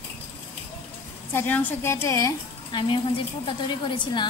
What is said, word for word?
সাইডের অংশ কেটে আমি এখন যে পুরটা তৈরি করেছিলাম